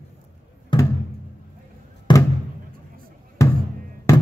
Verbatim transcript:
(no speech)